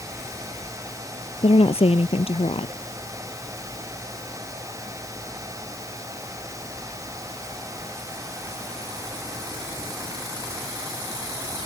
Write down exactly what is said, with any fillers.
Better not say anything to her either.